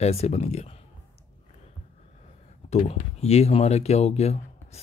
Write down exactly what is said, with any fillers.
ऐसे बन गया। तो ये हमारा क्या हो गया,